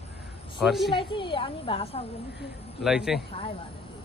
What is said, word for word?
हर्षीलाई चाहिँ